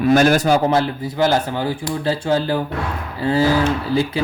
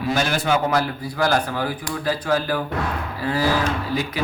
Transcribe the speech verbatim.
መልበስ ማቆም አለብኝ ሲባል አስተማሪዎቹን ወዳቸዋለሁ ልክ